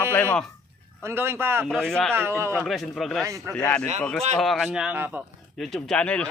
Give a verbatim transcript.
Apply mo. Ongoing pa, ongoing processing pa. In progress, in progress. Ah, in progress. Yan, in progress po ang kanyang YouTube channel.